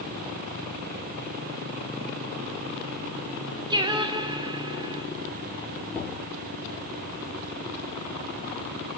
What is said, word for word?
(no speech)